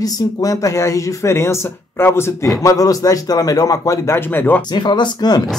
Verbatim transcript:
de cinquenta reais de diferença para você ter uma velocidade de tela melhor, uma qualidade melhor, sem falar das câmeras.